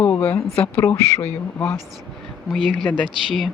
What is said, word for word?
Запрошую вас, мої глядачі,